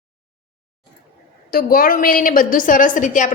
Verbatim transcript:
તો ગોળ ઉમેરીને બધું સરસ રીતે આપણે